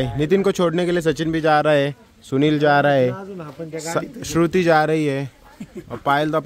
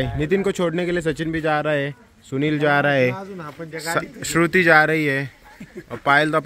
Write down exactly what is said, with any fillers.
नितिन को छोड़ने के लिए सचिन भी जा रहा है, सुनील जा रहा है, श्रुति जा रही है और पायल तो